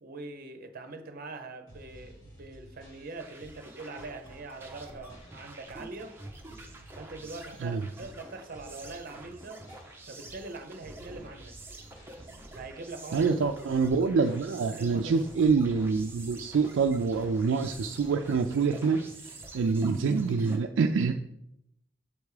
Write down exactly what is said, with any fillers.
واتعاملت معاها ب- بالفنيات اللي انت بتقول عليها ان هي على درجه عندك عاليه، انت دلوقتي مم. هتقدر تحصل على ولاء العميل ده، فبالتالي العميل هيتكلم عنك، هيجيب لك ايوه عملاء. طبعا، انا بقول لك بقى احنا نشوف ايه اللي اللي السوق طالبه او ناقص في السوق، واحنا المفروض احنا اللي نسجل